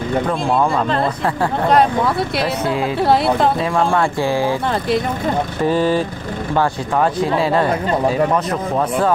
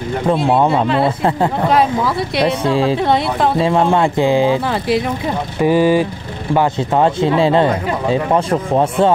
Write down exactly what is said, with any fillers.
Đồ mỏ mà mua. Mỏ sẽ chế nên mà mà chế từ ba chỉ tám chỉ này nữa để bao số hóa